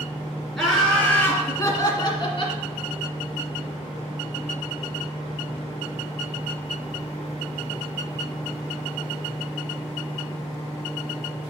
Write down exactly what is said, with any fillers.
(no speech)